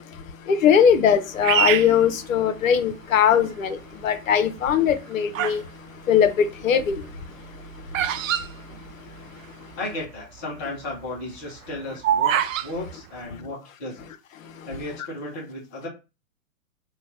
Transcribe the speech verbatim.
It really does. Uh, I used to drink cow's milk, but I found it made me feel a bit heavy. I get that. Sometimes our bodies just tell us what works and what doesn't. Have you experimented with other